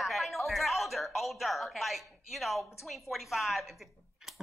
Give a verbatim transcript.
Okay. Older. Older. Older. Okay. Like, you know, between forty-five and fifty.